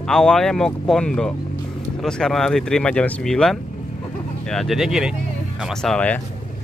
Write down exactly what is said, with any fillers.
Awalnya mau ke pondok, terus karena diterima jam sembilan, ya jadinya gini, nggak masalah ya.